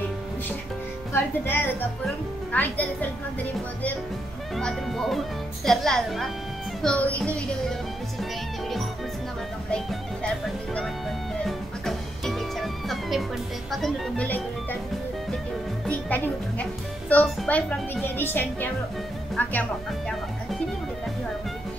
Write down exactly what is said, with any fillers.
படுத்துட்டேன். அதுக்கப்புறம் நாளைக்கு தான் ரிசல்ட்லாம் தெரியும் போது பார்த்துட்டு போகும் தெரில அதெல்லாம். ஸோ இந்த வீடியோ இதில் பிடிச்சிருக்கேன். இந்த வீடியோ பிடிச்சிருந்தா மறக்காம லைக் பண்ணிட்டு ஷேர் பண்ணிட்டு கமெண்ட் பண்ணிட்டு மறக்காம டிவி சேனல் சப்ஸ்கிரைப் பண்ணிட்டு பக்கத்தில் இருக்க பெல் ஐக்கனை தட்டி தட்டி தட்டி விட்டுருங்க. So by from the Jenish and camera camera camera அது திரும்பி தட்டி வர முடியும்.